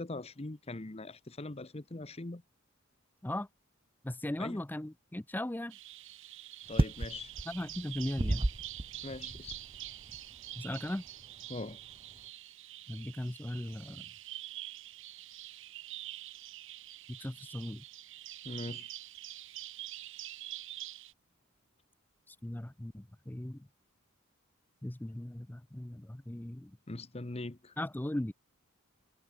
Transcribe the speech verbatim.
تلاتة وعشرين كان احتفالا ب ألفين واتنين وعشرين بقى. اه بس يعني برضه ايوه. ما كان كانتش قوي يعني. طيب ماشي. تلاتة وعشرين كان في الميلان يعني. ماشي. اسالك انا. اه. هديك انا سؤال آه، يكسب في الصالون. ماشي. بسم الله الرحمن الرحيم. بسم الله الرحمن الرحيم. مستنيك. تعرف تقول لي